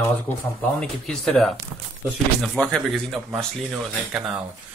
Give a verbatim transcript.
was ik ook van plan. Ik heb gisteren, zoals jullie in de vlog hebben gezien op Marcelino zijn kanaal,